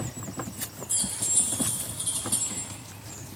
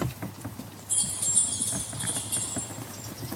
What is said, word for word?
(no speech)